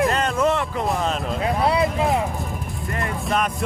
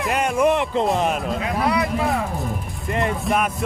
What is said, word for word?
Você é louco, mano. É nóis, mano. Sensacional.